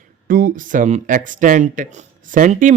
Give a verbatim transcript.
To some extent, sentiment